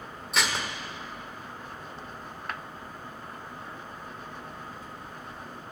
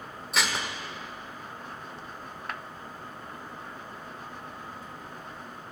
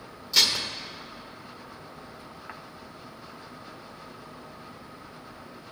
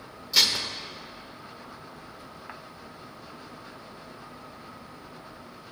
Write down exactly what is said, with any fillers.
(no speech)